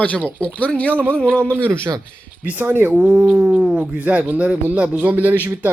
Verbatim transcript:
acaba? Okları niye alamadım onu anlamıyorum şu an. Bir saniye. Oo güzel. Bunları bunlar bu zombilerin işi bitti.